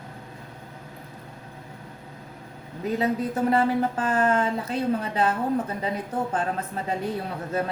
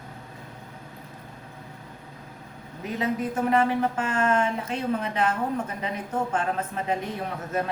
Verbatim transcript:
Hindi lang dito namin mapalaki yung mga dahon. Maganda nito para mas madali yung magagamay.